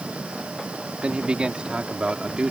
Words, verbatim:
Then he began to talk about a duty